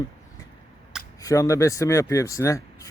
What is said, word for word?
Şu anda besleme yapıyor hepsine.